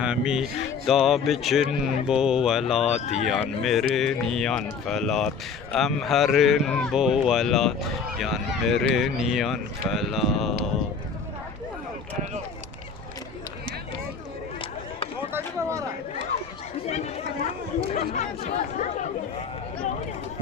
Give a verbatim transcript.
همی دا بچن بو ولاتیان مرنیان فلات ام هرن بو ولاتیان مرنیان فلات